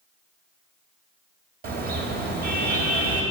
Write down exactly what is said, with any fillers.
(no speech)